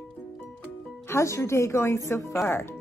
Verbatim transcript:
How's your day going so far?